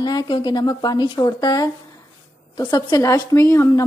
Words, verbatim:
है क्योंकि नमक पानी छोड़ता है। तो सबसे लास्ट में ही हम